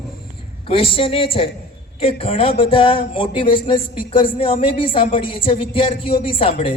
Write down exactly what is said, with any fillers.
question એ છે કે ઘણા બધા મોટિવેશનલ સ્પીકર્સને અમે બી સાંભળીએ છીએ, વિદ્યાર્થીઓ બી સાંભળે